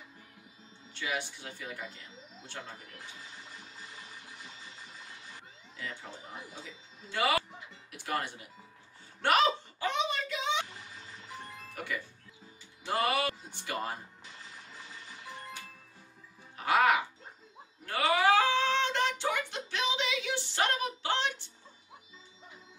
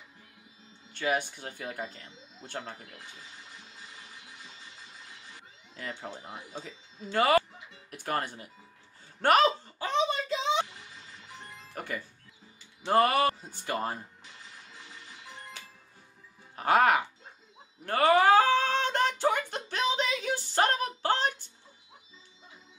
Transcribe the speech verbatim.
Just because I feel like I can, which I'm not going to be able to. Eh, probably not. Okay. No! It's gone, isn't it? No! Oh my god! Okay. No! It's gone. Ah! No! Not towards the building, you son of a butt!